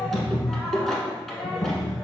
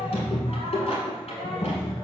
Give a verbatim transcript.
(no speech)